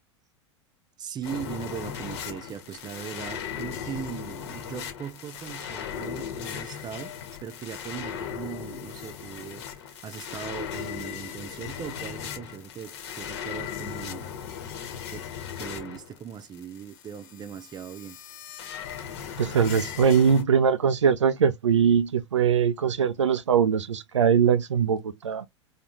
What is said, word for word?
Sí, no, bueno, como te decía, pues la verdad, en fin, yo poco conozco el estado, pero quería preguntarte como, no sé, tú has estado en algún concierto o cuál es el concierto que tú recuerdas como que, que lo viviste como así de- demasiado bien? Pues tal vez fue el primer concierto al que fui, que fue el concierto de los Fabulosos Cadillacs en Bogotá.